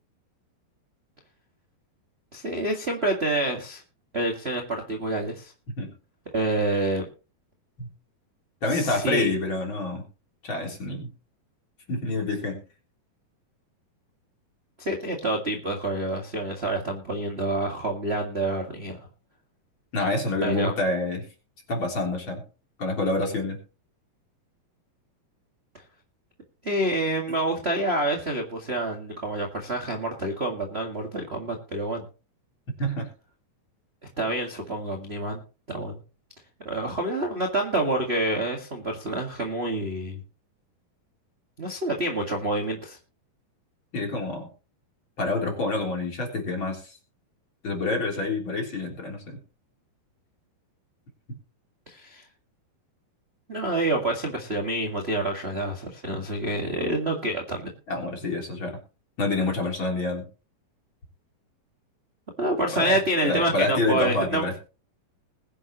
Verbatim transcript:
Sí, siempre tenés elecciones particulares. Eh, También estaba Freddy, sí, pero no, ya eso ni, ni me fijé. sí, tenés todo tipo de colaboraciones. Ahora están poniendo a Homelander y a, No, eso es lo que no me pero, gusta, es- se están pasando ya con las colaboraciones. y me gustaría a veces que pusieran como los personajes de Mortal Kombat, ¿no? En Mortal Kombat, pero bueno, está bien, supongo, Omniman, está bueno. Eh, Homelander no tanto porque es un personaje muy... No sé, no tiene muchos movimientos. Y es como para otro juego, ¿no? Como en el Injustice, que además de superhéroes ahí parece y entra, no sé. No, digo, pues siempre es lo mismo, tiene rayos láser, y no sé qué, eh, no queda tan bien. Ah, bueno, sí, eso ya. No tiene mucha personalidad. La personalidad Bueno, tiene el tema es que para no estilo de puede, combate, no, parece.